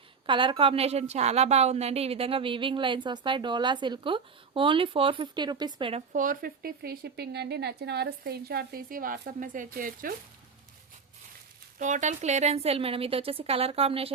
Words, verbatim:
Colour combination చాలా బాగుందండి. ఈ విధంగా వీవింగ్ లైన్స్ వస్తాయి. డోలా silk only four fifty rupees madam. Four fifty free shipping అండి. నచ్చిన వారు స్క్రీన్ షాట్ తీసి వాట్సాప్ మెసేజ్ చేయొచ్చు. Total clearance sale madam. ఇది వచ్చేసి కలర్ కాంబినేషన్